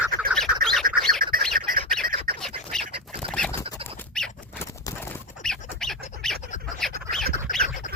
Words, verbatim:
(no speech)